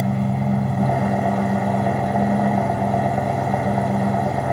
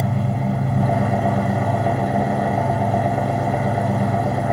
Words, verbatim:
(no speech)